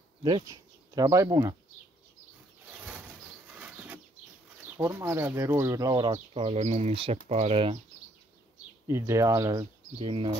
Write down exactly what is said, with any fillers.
Deci, treaba e bună. Formarea de roiuri la ora actuală nu mi se pare ideală din